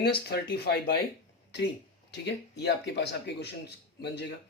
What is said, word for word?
Minus thirty five by three. ठीक है, ये आपके पास आपके क्वेश्चन बन जाएगा।